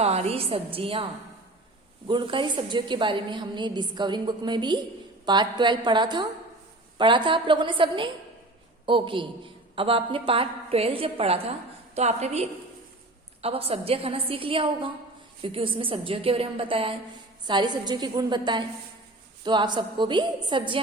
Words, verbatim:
गुणकारी सब्जियां। गुणकारी सब्जियों के बारे में हमने डिस्कवरिंग बुक में भी पार्ट ट्वेल्व पढ़ा था पढ़ा था आप लोगों ने सबने। ओके, अब आपने पार्ट ट्वेल्व जब पढ़ा था तो आपने भी अब आप सब्जियां खाना सीख लिया होगा, क्योंकि उसमें सब्जियों के बारे में बताया है, सारी सब्जियों के गुण बताए, तो आप सबको भी सब्जियां